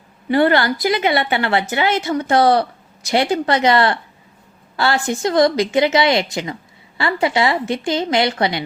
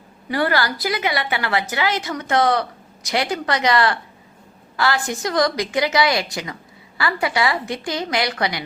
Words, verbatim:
నూరు అంచులు గల తన వజ్రాయుధముతో ఛేదింపగా ఆ శిశువు బిగ్గరగా ఏడ్చెను. అంతటా దితి మేల్కొనెను.